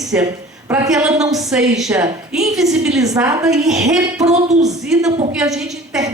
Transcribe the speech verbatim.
para que ela não seja invisibilizada e reproduzida, porque a gente interpreta